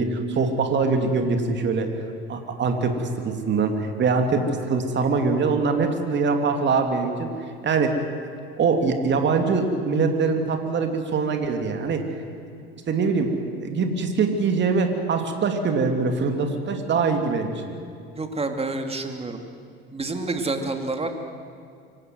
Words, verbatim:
Soğuk baklava gömecek, gömeceksin şöyle Antep fıstıklısından veya Antep fıstıklı sarma gömeceksin. Onların hepsinde yer farklı abi benim için. Yani o yabancı milletlerin tatlıları bir sonra gelir yani. Hani işte ne bileyim gidip cheesecake yiyeceğime ha sütlaç gömerim böyle fırında sütlaç daha iyi benim için. Yok abi ben öyle düşünmüyorum. Bizim de güzel tatlılar var.